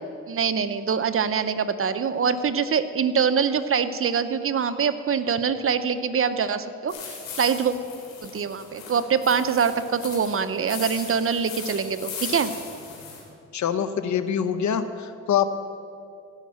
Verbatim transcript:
नहीं नहीं नहीं, दो जाने आने का बता रही हूँ। और फिर जैसे इंटरनल जो फ्लाइट्स लेगा, क्योंकि वहां पे आपको इंटरनल फ्लाइट लेके भी आप जा सकते हो, फ्लाइट वो होती है वहां पे, तो अपने पांच हजार तक का तो वो मान ले अगर इंटरनल लेके चलेंगे तो, ठीक है। चलो फिर ये भी हो गया। तो आप